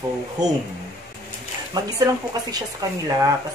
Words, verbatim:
go home. Mag-isa lang po kasi siya sa kanila.